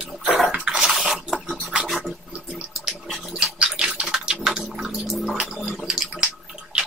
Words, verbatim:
(no speech)